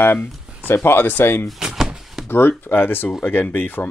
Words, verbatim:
Um, so part of the same group, uh, this will again be from